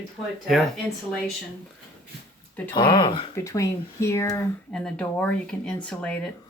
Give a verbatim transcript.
Put uh, yeah. insulation between ah. between here and the door. You can insulate it